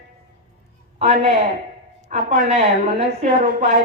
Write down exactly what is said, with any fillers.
અને આપણને મનુષ્ય રૂપાય